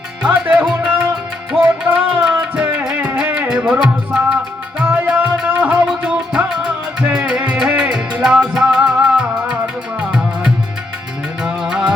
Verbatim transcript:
આ દેહુના ખોટા છે ભરોસા કાયાના હવ જૂઠા છે દિલાસા